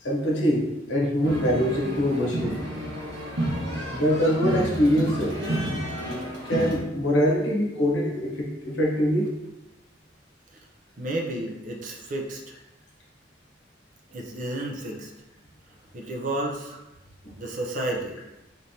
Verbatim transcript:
empathy, and human values into a machine. The consumer experience, can morality be coded effect- effectively? Maybe it's fixed. It isn't fixed. It evolves the society.